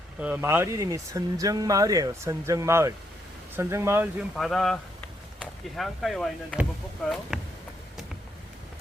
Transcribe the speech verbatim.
어, 마을 이름이 선정마을이에요. 선정마을. 선정마을 지금 바다 이 해안가에 와 있는데 한번 볼까요?